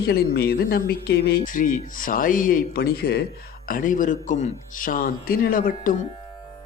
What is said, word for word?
சாயிகளின் மீது நம்பிக்கை வை. ஸ்ரீ சாயியை பணிக. அனைவருக்கும் சாந்தி நிலவட்டும்.